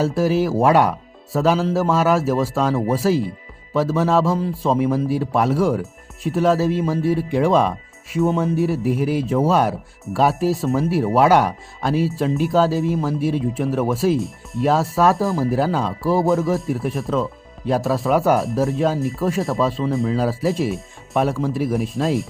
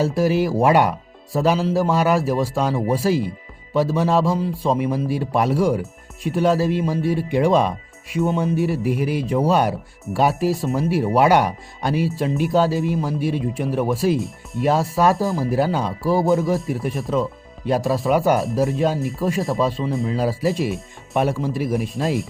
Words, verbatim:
आलतरे वाडा, सदानंद महाराज देवस्थान वसई, पद्मनाभम स्वामी मंदिर पालघर, शीतलादेवी मंदिर केळवा, शिवमंदिर देहरे जव्हार, गातेस मंदिर वाडा आणि चंडिकादेवी मंदिर जुचंद्र वसई या सात मंदिरांना क वर्ग तीर्थक्षेत्र यात्रास्थळाचा दर्जा निकष तपासून मिळणार असल्याचे पालकमंत्री गणेश नाईक